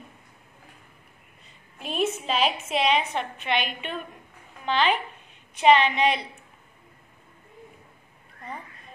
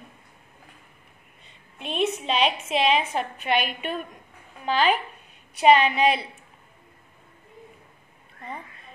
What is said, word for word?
Please like, share and subscribe to my channel. Huh?